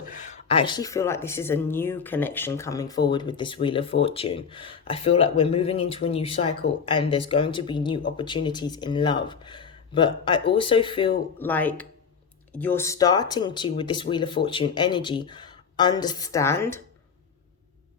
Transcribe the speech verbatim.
I actually feel like this is a new connection coming forward with this Wheel of Fortune. I feel like we're moving into a new cycle and there's going to be new opportunities in love. But I also feel like you're starting to, with this Wheel of Fortune energy, understand